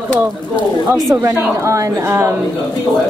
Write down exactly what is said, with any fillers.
Well, also running on um,